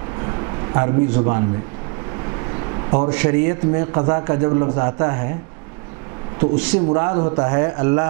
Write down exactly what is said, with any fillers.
अरबी ज़ुबान में। और शरीयत में क़ज़ा का जब लफ्ज़ आता है तो उससे मुराद होता है अल्लाह